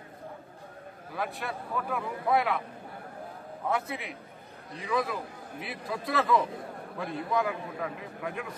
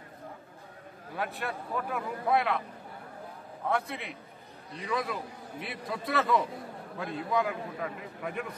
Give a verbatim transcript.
లక్ష కోట్ల రూపాయల ఆస్తిని ఈరోజు నీ తొత్తులకు మరి ఇవ్వాలనుకుంటా అంటే ప్రజలు